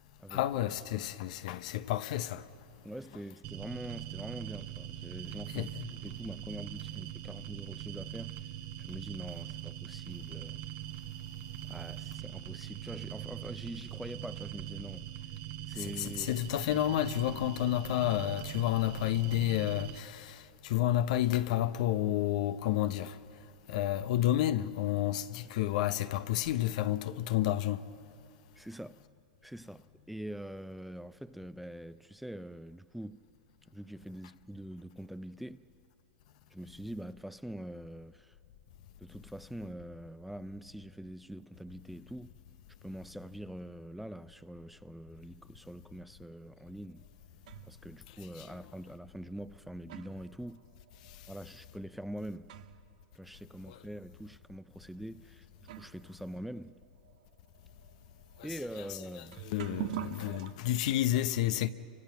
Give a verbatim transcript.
Ah ouais, c'était, c'est, c'est, c'est parfait ça. Ouais, c'était c'était vraiment, c'était vraiment bien, tu vois. Je, je lance mon boutique et tout, ma première boutique, elle me fait quarante mille euros de chiffre d'affaires. Je me dis non, c'est pas possible. euh, Ah, c'est impossible, tu vois. J'y enfin, enfin, j'y- j'y croyais pas, tu vois. Je me disais non. C'est c'est- C'est. c'est tout à fait normal, tu vois, quand on n'a pas, euh, tu vois, on n'a pas idée, euh, tu vois, on n'a pas idée par rapport au, comment dire, euh, au domaine. On se dit que ouais, c'est pas possible de faire autant autant d'argent. C'est ça, c'est ça. Et euh, en fait, euh, ben, tu sais, euh, du coup, vu que j'ai fait des études de, de comptabilité, je me suis dit, bah, de toute façon, euh, de toute façon, euh, voilà, même si j'ai fait des études de comptabilité et tout, je peux m'en servir euh, là, là, sur, le- sur le, l'e- sur le commerce euh, en ligne. Parce que du coup, euh, à la fin, de- à la fin du mois, pour faire mes bilans et tout, voilà, je, je peux les faire moi-même. Tu vois, je sais comment faire et tout, je sais comment procéder. Du coup, je fais tout ça moi-même. Et euh, De- de- D'utiliser ces, ces